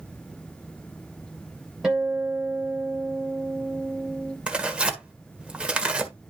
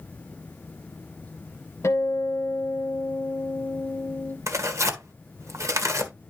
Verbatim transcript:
(no speech)